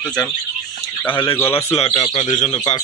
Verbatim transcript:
চান তাহলে গলা ফ্লাটা আপনাদের জন্য